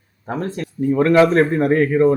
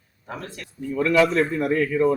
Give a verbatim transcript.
தமிழ் நீங்க வருங்காலத்துல எப்படி நிறைய ஹீரோ